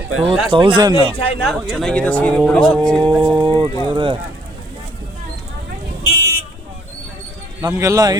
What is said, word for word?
Two thousand ಚೆನ್ನಾಗಿದೆ ಸೀರೆ. ಓ ದೇವ್ರೆ, ನಮಗೆಲ್ಲ